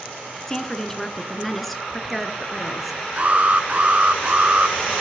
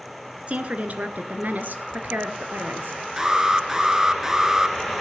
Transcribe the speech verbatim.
Stanford interrupted the menaced, prepared for utterance.